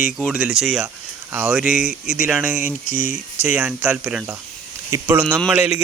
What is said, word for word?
കൂടുതൽ ചെയ്യുക. ആ ഒരു ഇതിലാണ് എനിക്ക് ചെയ്യാൻ താല്പര്യം ഉണ്ടാവുക. ഇപ്പോഴും നമ്മളതിൽ